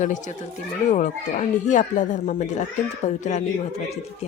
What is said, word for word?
गणेश चतुर्थी म्हणून ओळखतो आणि ही आपल्या धर्मामधील अत्यंत पवित्र आणि महत्त्वाची तिथी